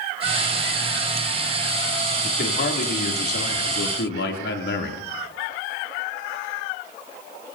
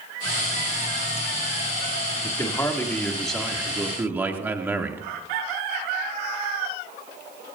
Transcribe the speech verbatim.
It can hardly be your desire to go through life unmarried.